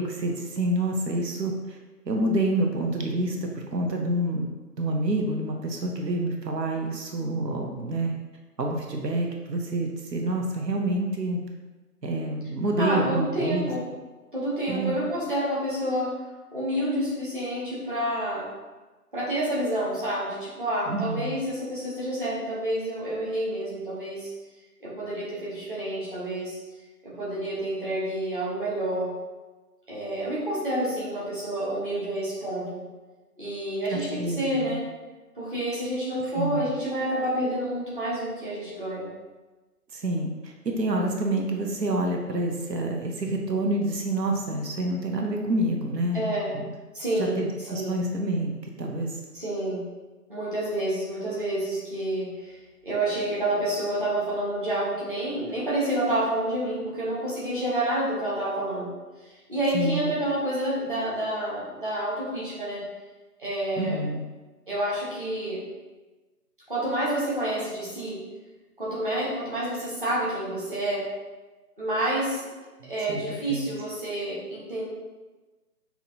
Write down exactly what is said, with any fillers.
Que você disse assim: "Nossa, isso eu mudei meu ponto de vista por conta de um de um amigo, de uma pessoa que veio me falar isso", ou, né, algum feedback que você disse: "Nossa, realmente, eh, mudei Ah, alguma todo coisa". tempo, todo tempo. É. Eu me considero uma pessoa humilde o suficiente pra pra ter essa visão, sabe, de tipo: "Ah, Uhum. talvez essa pessoa esteja certa, talvez eu eu errei mesmo, talvez eu poderia ter feito diferente, talvez eu poderia ter entregue algo melhor". Eh, eu me considero sim uma pessoa humilde a esse ponto. E a gente Acho tem que que ser, né, porque se a gente não for, a sim. gente vai acabar perdendo muito mais do que a gente ganha. Sim. E tem horas também que você olha pra esse esse retorno e diz assim: "Nossa, isso aí não tem nada a ver comigo", né. É, Já sim, teve sim. situações também que talvez Sim, muitas vezes, muitas vezes que eu achei que aquela pessoa estava falando de algo que nem nem parecia que ela estava falando de mim, porque eu não conseguia enxergar nada do que ela estava falando. E aí que Sim. entra aquela coisa da da da autocrítica, né. Eh, Uhum. eu acho que quanto mais você conhece de si, quanto mai quanto mais você sabe quem você é, mais é Sim, difícil você enten